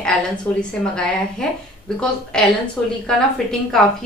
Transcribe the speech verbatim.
Elon सोली से मंगाया है, बिकॉज एलन सोली का ना फिटिंग काफी